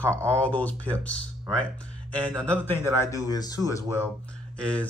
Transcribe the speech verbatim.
caught all those pips, right? And another thing that I do is too as well is